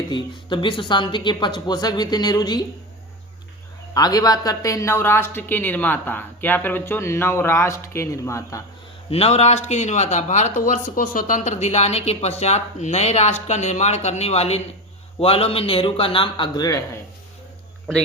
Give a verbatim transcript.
थी। तो विश्व शांति के पक्षपोषक भी थे नेहरू जी। आगे बात करते हैं नवराष्ट्र के निर्माता। क्या पर बच्चों? नवराष्ट्र के निर्माता। नवराष्ट्र के निर्माता भारतवर्ष को स्वतंत्र दिलाने के पश्चात नए राष्ट्र का निर्माण करने वाले वालों में नेहरू का नाम अग्रणी है।